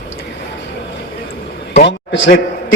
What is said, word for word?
कांग्रेस पिछले